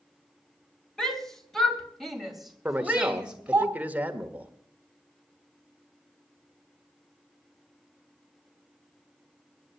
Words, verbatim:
Mister Penis, For myself, please I think it is admirable.